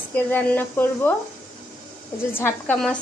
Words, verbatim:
আজকে রান্না করব এই যে ঝাটকা মাছ